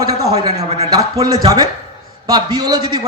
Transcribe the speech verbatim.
হয়রানি হবে না, ডাক পড়লে যাবে বা বিওলো যদি